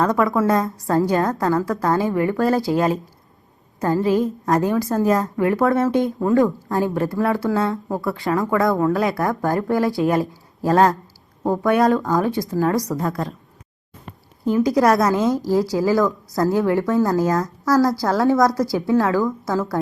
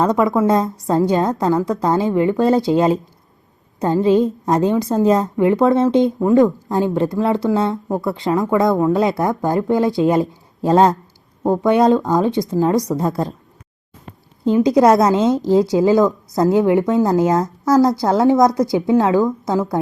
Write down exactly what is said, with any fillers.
బాధపడకుండా సంధ్య తనంత తానే వెళ్ళిపోయేలా చేయాలి. తండ్రి అదేమిటి సంధ్య, వెళ్ళిపోవడమేమిటి, ఉండు అని బ్రతిమలాడుతున్నా ఒక్క క్షణం కూడా ఉండలేక పారిపోయేలా చేయాలి. ఎలా? ఉపాయాలు ఆలోచిస్తున్నాడు సుధాకర్. ఇంటికి రాగానే ఏ చెల్లెలో సంధ్య వెళ్ళిపోయిందన్నయ్య అన్న చల్లని వార్త చెప్పినాడు తను